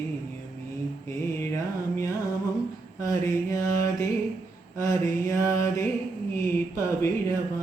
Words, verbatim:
ഏഴാം യാമം അറിയാതെ അറിയാതെ ഈ പവിഴ